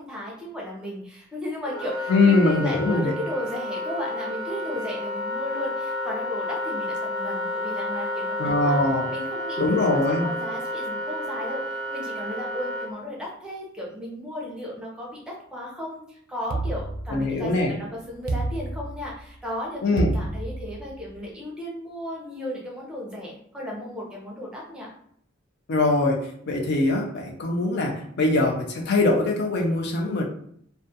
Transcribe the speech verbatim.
thái chứ không phải là mình. Nhưng mà, kiểu, mình mình lại mua những Ừm. cái đồ rẻ cơ bạn ạ, mình cứ thấy đồ rẻ là mình mua luôn, còn đâu đồ đắt thì mình lại sợ mình cần, bởi vì rằng là, kiểu, nó Ờ, đắt mà. Mình không nghĩ đúng đến việc là rồi. sẽ có giá trị sử dụng lâu dài đâu, mình chỉ cảm thấy là "Ôi, cái món đồ này đắt thế!", kiểu, mình mua thì liệu nó có bị đắt quá không? Có, kiểu, cảm Mình thấy cái hiểu giá trị của nè. nó có xứng với giá tiền không nha? Đó, nhiều khi mình Ừm. cảm thấy như thế và, kiểu, mình lại ưu tiên mua nhiều những cái món đồ rẻ hơn là mua một cái món đồ đắt nha. Rồi, vậy thì á, bạn có muốn là bây giờ mình sẽ thay đổi cái thói quen mua sắm mình